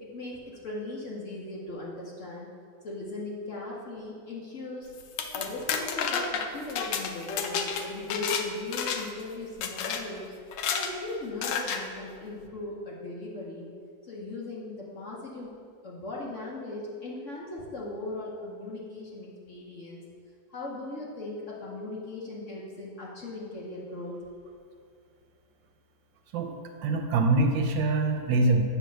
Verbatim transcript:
It makes explanations easier to understand. So listening carefully ensures a respectful participation in the world, reducing real interview scenarios, and nerves and improve a delivery. So using the positive uh, body language enhances the overall communication experience. How do you think a communication helps in achieving career growth? So, you know, communication plays a